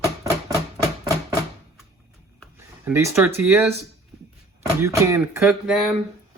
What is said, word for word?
And these tortillas, you can cook them